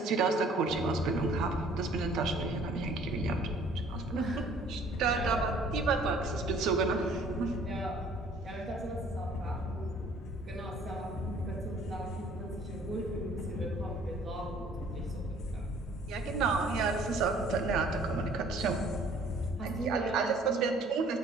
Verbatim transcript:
Als ich wieder aus der Coaching-Ausbildung kam. Das mit den Taschentüchern habe ich eigentlich gejammert. Da, da war die war praxisbezogener. Ja, ja, ich glaube, das ist auch wahr. Genau, es ist ja auch eine Kommunikation, dass sich ja wohlfühlen, dass sie willkommen wird, Raum und nicht so ist. Ja, genau, ja, das ist auch eine Art der Kommunikation. Eigentlich alles, was wir tun, ist